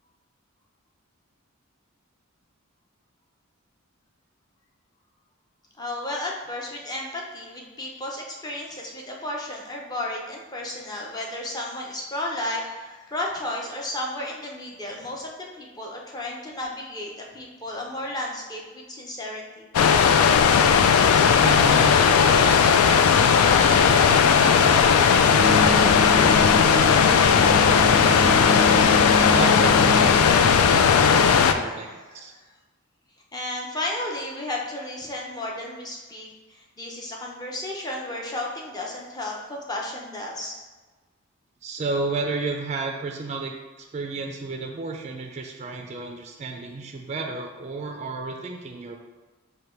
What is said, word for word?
Uh, well, at first, with empathy, with people's experiences with abortion are varied and personal, whether someone is pro life, pro choice, or somewhere in the middle, most of the people are trying to navigate a people a more landscape with sincerity. And finally, we have to listen more than we speak. This is a conversation where shouting doesn't help, compassion does. So, whether you've had personal experience with abortion or just trying to understand the issue better or are rethinking your